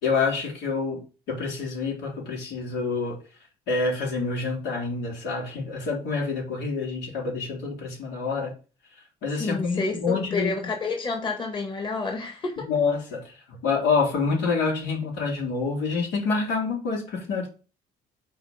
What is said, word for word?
Eu acho que eu, eu preciso ir porque eu preciso é, fazer meu jantar ainda, sabe? Sabe como é a vida corrida? A gente acaba deixando tudo para cima da hora. Mas assim, Sim, foi sei muito bom te super. Eu ver. acabei de jantar também, olha a hora. Nossa, ó, ó, foi muito legal te reencontrar de novo. A gente tem que marcar alguma coisa para o final